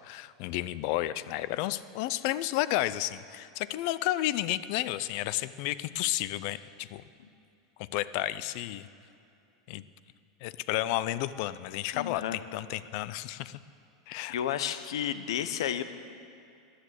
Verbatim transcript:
um Game Boy, acho que na época. Eram uns, uns prêmios legais, assim. Só que nunca vi ninguém que ganhou, assim. Era sempre meio que impossível ganhar, tipo, completar isso e, e é, tipo, era uma lenda urbana, mas a gente ficava lá Aham. tentando, tentando. Eu acho que desse aí